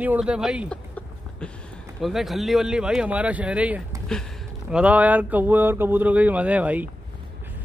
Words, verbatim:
नहीं उड़ते भाई, बोलते खल्ली वल्ली भाई हमारा शहर ही है। बताओ यार, कौवे और कबूतरों के मजे हैं भाई।